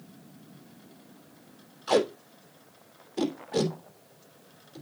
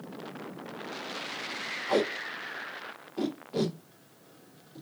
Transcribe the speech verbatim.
(no speech)